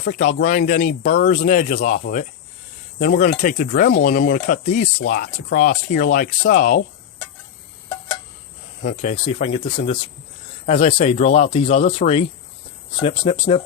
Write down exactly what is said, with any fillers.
Perfect. I'll grind any burrs and edges off of it. Then we're going to take the Dremel and I'm going to cut these slots across here like so. Okay, see if I can get this into, as I say, drill out these other three. Snip, snip, snip.